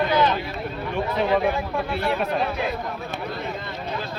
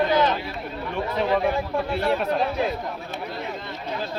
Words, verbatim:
लोकसहभागात्मक प्रक्रिया कसा आहे?